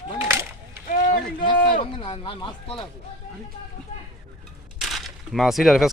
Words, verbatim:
মাছ